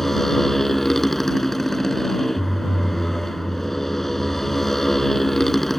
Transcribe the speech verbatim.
(no speech)